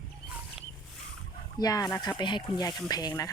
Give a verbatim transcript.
ย่านะคะไปให้คุณยายคำแพงนะคะ